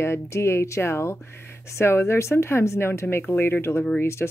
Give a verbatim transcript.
D H L, so they're sometimes known to make later deliveries just